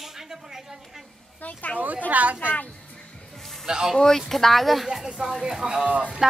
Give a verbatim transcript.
Ôi cái đá kìa.